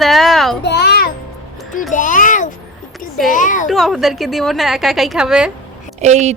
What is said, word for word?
দাও দাও একটু দাও একটু দাও একটু আমাদেরকে দিব না, একা একাই খাবে। এই